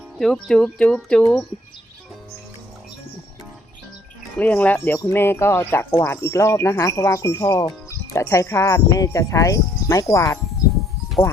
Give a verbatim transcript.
จุ๊บจุ๊บจุ๊บจุ๊บเกลี้ยงแล้วเดี๋ยวคุณแม่ก็จะกวาดอีกรอบนะคะเพราะว่าคุณพ่อจะใช้คาดแม่จะใช้ไม้กวาด